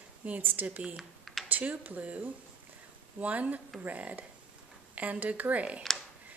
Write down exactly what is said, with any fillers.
needs to be two blue, one red, and a gray.